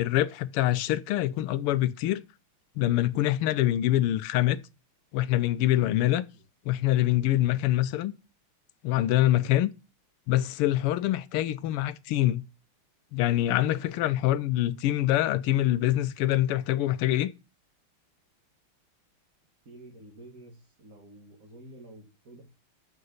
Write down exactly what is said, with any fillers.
الربح بتاع الشركة هيكون أكبر بكتير لما نكون إحنا اللي بنجيب الخامات، وإحنا بنجيب العمالة، وإحنا اللي بنجيب المكن مثلا، وعندنا المكان. بس الحوار ده محتاج يكون معاك تيم. يعني عندك فكرة عن حوار التيم ده، تيم البيزنس كده اللي أنت محتاجه، محتاج إيه؟ تيم البيزنس، لو اظن لو برودكت